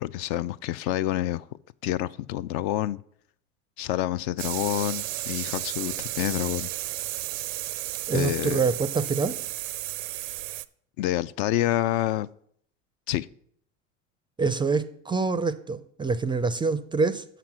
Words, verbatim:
Porque sabemos que Flygon es ju- tierra junto con dragón, Salamence es dragón y Haxorus también es dragón. ¿Esa es tu Eh, respuesta final? de Altaria, sí. Eso es correcto. En la generación tres